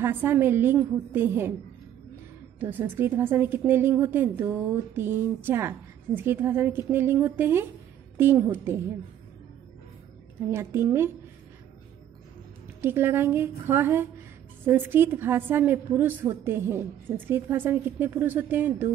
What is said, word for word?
भाषा में लिंग होते हैं। तो संस्कृत भाषा में कितने लिंग होते हैं? दो, तीन, चार। संस्कृत भाषा में कितने लिंग होते हैं? तीन होते हैं। हम यहाँ तीन में टिक लगाएंगे। ख है, संस्कृत भाषा में पुरुष होते हैं। संस्कृत भाषा में कितने पुरुष होते हैं? दो